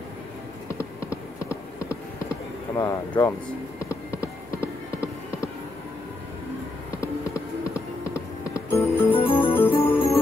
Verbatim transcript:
Come on, drums.